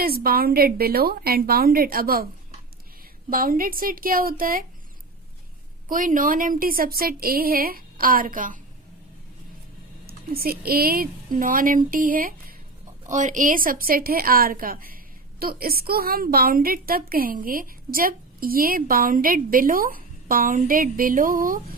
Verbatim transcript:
is bounded below and bounded above. Bounded set क्या होता है? कोई नॉन एम्प्टी सबसेट ए है आर का, जैसे ए नॉन एम्प्टी है और ए सबसेट है आर का, तो इसको हम बाउंडेड तब कहेंगे जब ये बाउंडेड बिलो बाउंडेड बिलो हो